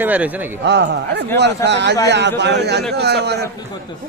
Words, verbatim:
বাইরে হয়েছে নাকি? হ্যাঁ হ্যাঁ, আরে